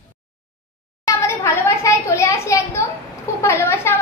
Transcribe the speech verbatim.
আমাদের ভালোবাসায় চলে আসি একদম, খুব ভালোবাসা।